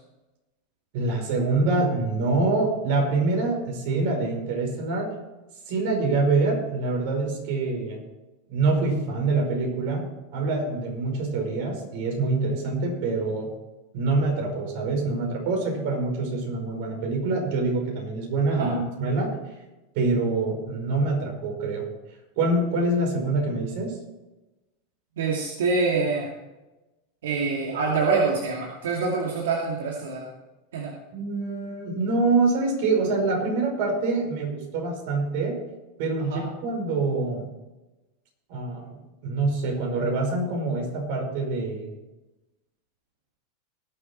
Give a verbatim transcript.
La segunda, no. La primera, sí, la de Interstellar, sí la llegué a ver. La verdad es que no fui fan de la película. Habla de muchas teorías y es muy interesante, pero no me atrapó, ¿sabes? No me atrapó. Sé que para muchos es una muy buena película. Yo digo que también es buena, no Ajá. es mala, pero no me atrapó, creo. ¿Cuál, cuál es la segunda que me dices? De este. Eh, ah, The Rival se llama. Entonces no te gustó tanto Interestelar. Mm, no, ¿sabes qué? O sea, la primera parte me gustó bastante, pero ya Ajá. cuando ah, no sé, cuando rebasan como esta parte de,